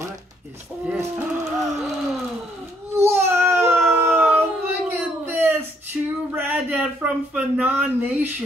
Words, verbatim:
What is this? Whoa! Look at this! Two Rad Dad from Fanon Nation.